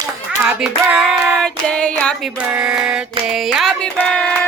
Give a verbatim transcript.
Happy birthday, happy birthday, happy birthday.